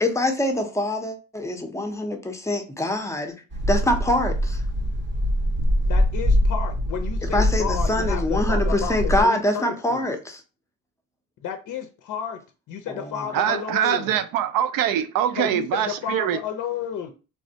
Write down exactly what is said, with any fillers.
If I say the Father is one hundred percent God, that's not parts. That is part. When you if I say God, the Son is one hundred percent God, that's not parts. That is part. You said the Father How, alone. How's that part? Okay, okay, by spirit. Alone.